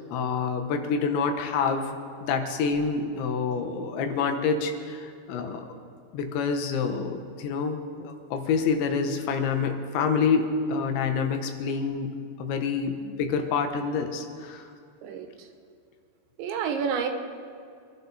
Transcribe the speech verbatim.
uh, but we do not have that same uh, advantage, uh, because uh, you know obviously there is finam- family uh, dynamics playing a very bigger part in this. Right. Yeah, even I